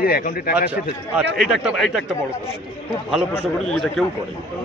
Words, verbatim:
অ্যাকাউন্টে টাকা এসেছে। আচ্ছা, এইটা একটা এইটা একটা বড় প্রশ্ন, খুব ভালো প্রশ্ন করেছে, যেটা কেউ করে।